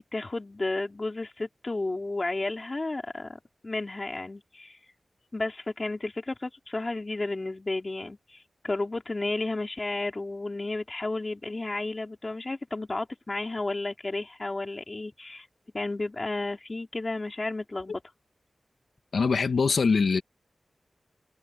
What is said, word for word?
تاخد جوز الست وعيالها منها يعني. بس فكانت الفكرة بتاعته بصراحة جديدة بالنسبة لي يعني، كروبوت ان هي ليها مشاعر وان هي بتحاول يبقى ليها عيلة، بتبقى مش عارف انت متعاطف معاها ولا كارهها ولا ايه. كان بيبقى فيه كده مشاعر متلخبطة. انا بحب اوصل